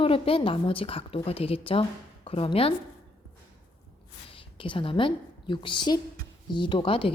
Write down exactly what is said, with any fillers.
십오를 뺀 나머지 각도가 되겠죠. 그러면 계산하면 육십이 도가 되겠죠.